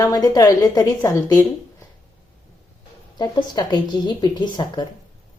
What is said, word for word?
मध्ये तळले तरी चालतील. त्यातच टाकायची ही पिठी साखर.